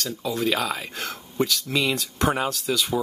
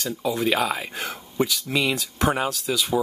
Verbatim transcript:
over the I, which means pronounce this word